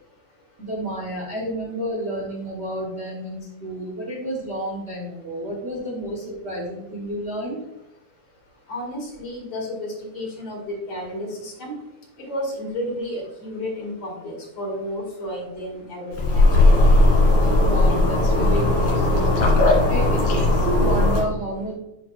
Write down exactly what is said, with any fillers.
The Maya. I remember learning about them in school, but it was long time ago. What was the most surprising thing you learned? Honestly, the sophistication of their calendar system, it was incredibly accurate and complex, far more so than ever imagined. Wow, that's really impressive. It makes you wonder how much